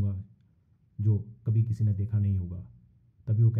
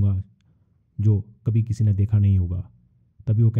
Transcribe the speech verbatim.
जो कभी किसी ने देखा नहीं होगा, तभी वो